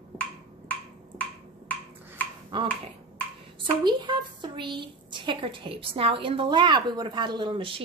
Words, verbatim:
Okay, so we have three ticker tapes. Now in the lab, we would have had a little machine